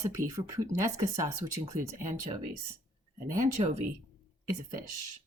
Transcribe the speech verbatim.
recipe for puttanesca sauce, which includes anchovies. An anchovy is a fish.